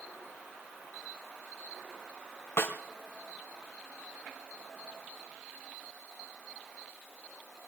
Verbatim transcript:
(no speech)